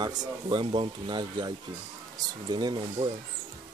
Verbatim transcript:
Max pour un bon tournage V I P. Venez nombreux.